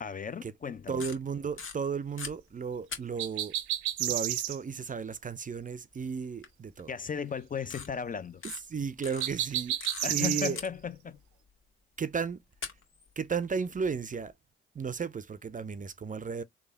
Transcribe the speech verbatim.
A ver, que cuéntame. todo el mundo, todo el mundo lo, lo, lo ha visto y se sabe las canciones y de todo. Ya sé de cuál puedes estar hablando. Sí, claro que sí. Y, ¿qué tan, qué tanta influencia? No sé, pues porque también es como alrededor